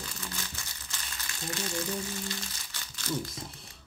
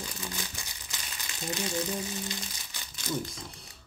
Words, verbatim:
Wih sih.